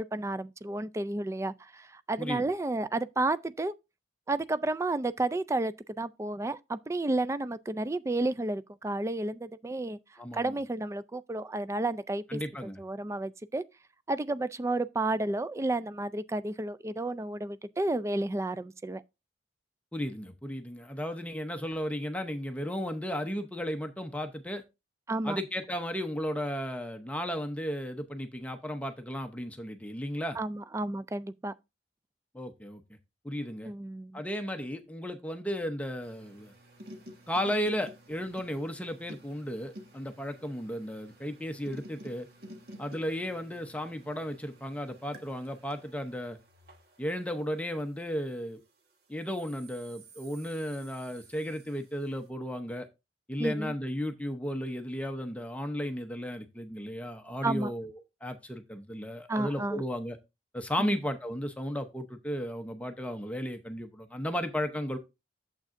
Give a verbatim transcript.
பண்ண ஆரம்பிச்சுருவோம்ன்னு தெரியும் இல்லையா? அதனால புரியுது. அத பார்த்துட்டு, அதுக்கப்புறமா அந்த கதை தளத்துக்கு தான் போவேன். அப்படி இல்லன்னா நமக்கு நெறைய வேலைகள் இருக்கும். காலை எழுந்ததுமே ஆமாமா. கடமைகள் நம்மள கூப்பிடும். அதனால அந்த கைபேசி கண்டிப்பாங்க. கொஞ்சம் ஓரமா வச்சுட்டு, அதிகபட்சமா ஒரு பாடலோ, இல்ல அந்த மாதிரி கதைகளோ ஏதோ ஒண்ண ஓட விட்டுட்டு வேலைகள ஆரம்பிச்சுருவேன். புரியுதுங்க, புரியுதுங்க. அதாவது நீங்க என்ன சொல்ல வரீங்கன்னா, நீங்க வெறும் வந்து அறிவிப்புகளை மட்டும் பார்த்துட்டு, ஆமா, அதுக்கேத்தா மாரி உங்களோட நாள வந்து இது பண்ணிப்பீங்க. அப்புறம் பார்த்துக்கலாம் அப்படின்னு சொல்லிட்டு இல்லீங்களா? ஆமா, ஆமா. கண்டிப்பா. Okay, okay. புரியுதுங்க. ம். அதே மாரி உங்களுக்கு வந்து இந்த காலையில எழுந்தோனே ஒரு சில பேருக்கு உண்டு. அந்த பழக்கம் உண்டு. அந்த கைபேசிய எடுத்துட்டு, அதிலேயே வந்து சாமி படம் வச்சிருப்பாங்க. அத பார்த்துருவாங்க. பார்த்துட்டு அந்த எழுந்த உடனே வந்து ஏதோ ஒண்ணு அந்த ஒண்ணு நான் சேகரித்து வைத்ததுல போடுவாங்க. இல்லன்னா ம். அந்த YouTubeஓ இல்ல எதுலயாவது அந்த ஆன்லைன் இதெல்லாம் இருக்குங்க இல்லையா? ஆடியோ ஆமா. ஆப்ஸ் இருக்கிறதுல, ஆ, அதுல ஆ. போடுவாங்க. இந்த சாமி ம். பாட்ட வந்து சவுண்டா போட்டுட்டு, அவங்க பாட்டுக்கு அவங்க வேலைய கன்டின்யூ பண்ணுவாங்க. அந்த மாரி பழக்கங்கள்